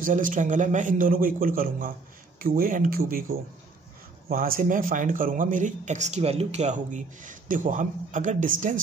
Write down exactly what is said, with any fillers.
Isosceles triangle है, मैं इन दोनों को इक्वल करूँगा Q A and Q B को, वहाँ से मैं फाइंड करूँगा मेरी एक्स की वैल्यू क्या होगी। देखो हम अगर डिस्टेंस